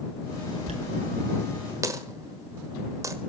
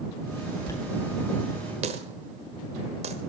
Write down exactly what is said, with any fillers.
(no speech)